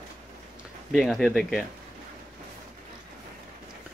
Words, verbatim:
Bien, así es de que